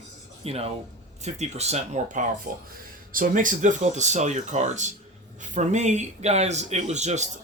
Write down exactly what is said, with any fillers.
you know, fifty percent more powerful. So it makes it difficult to sell your cards. For me, guys, it was just